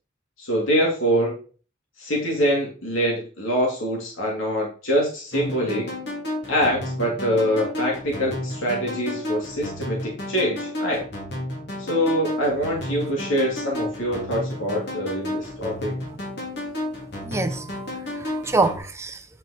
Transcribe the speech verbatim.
So, therefore, citizen led lawsuits are not just symbolic acts but uh, practical strategies for systematic change, right? So, I want you to share some of your thoughts about uh, this topic. Yes, sure.